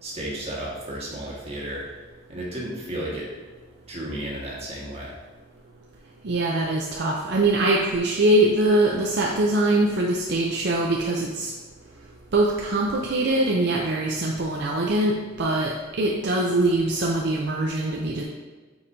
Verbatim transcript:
stage setup for a smaller theater, and it didn't feel like it drew me in in that same way. Yeah, that is tough. I mean, I appreciate the, the set design for the stage show because it's both complicated and yet very simple and elegant, but it does leave some of the immersion to be